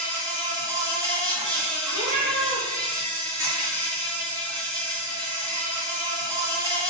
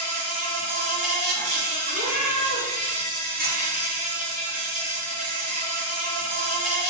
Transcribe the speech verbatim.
Woo!